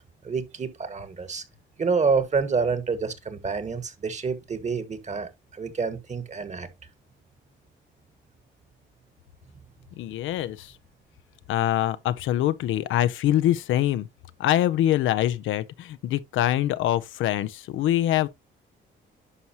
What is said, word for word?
we keep around us. You know, our friends aren't just companions, they shape the way we can, we can think and act. Yes, uh, absolutely. I feel the same. I have realized that the kind of friends we have